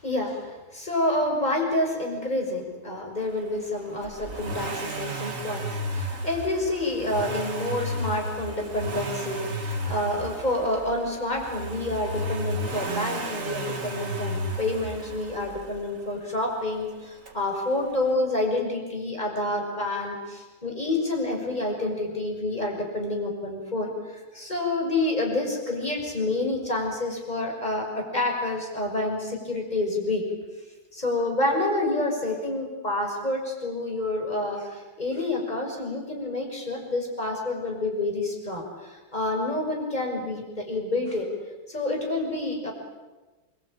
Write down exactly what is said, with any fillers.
Yeah, so uh, while this increasing, uh, there will be some uh, circumstances and some points. If you see uh, in more smartphone dependency, uh, for uh, on smartphone we are dependent for banking, we are dependent on payments, we are dependent for shopping, uh, photos, identity, Aadhaar, PAN, each and every identity we are depending upon phone. So the uh, this creates many chances for uh, attackers uh, when security is weak. So whenever you are setting passwords to your uh, any account, so you can make sure this password will be very strong. Uh, no one can beat the beat it. So it will be. Uh,